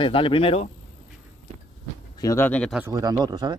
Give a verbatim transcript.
Dale primero, si no te la tiene que estar sujetando otro, ¿sabes?